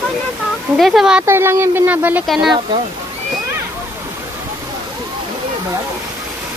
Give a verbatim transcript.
Hindi, sa water lang yung binabalik, anak.